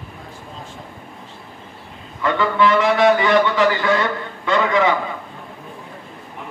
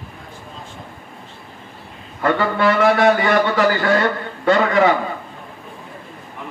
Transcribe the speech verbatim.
Hazrat Maulana Liaquat Ali Saheb Dargram.